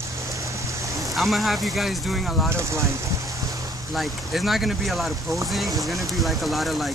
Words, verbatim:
I'm gonna have you guys doing a lot of like, like it's not gonna be a lot of posing. It's gonna be like a lot of like